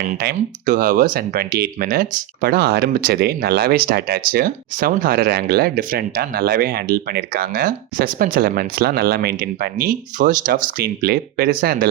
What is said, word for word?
Run time two hours and twenty eight minutes. படம் ஆரம்பிச்சதே நல்லாவே start ஆச்சு. சவுண்ட் ஹாரர் ஆங்கிள் டிஃப்ரெண்ட்டாக நல்லாவே ஹேண்டில் பண்ணியிருக்காங்க. சஸ்பென்ஸ் எலமெண்ட்ஸ்லாம் நல்லா மெயின்டைன் பண்ணி ஃபர்ஸ்ட் ஆஃப் ஸ்க்ரீன் பிளே பெருசாக அந்த